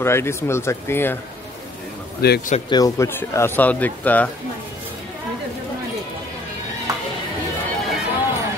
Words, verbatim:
Varieties मिल सकती हैं, देख सकते हो कुछ ऐसा दिखता है।